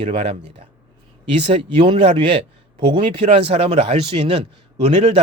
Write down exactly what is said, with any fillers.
기를 바랍니다. 이 오늘 하루에 복음이 필요한 사람을 알 수 있는 은혜를